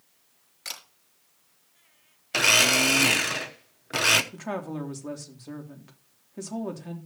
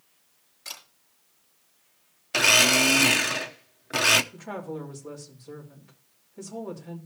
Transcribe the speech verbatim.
The traveler was less observant. His whole attention